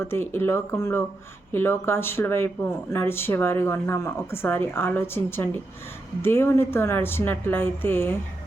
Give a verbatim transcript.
పోతే ఈ లోకంలో ఈ లోకాశల వైపు నడిచేవారిగా ఉన్నామా? ఒకసారి ఆలోచించండి. దేవునితో నడిచినట్లయితే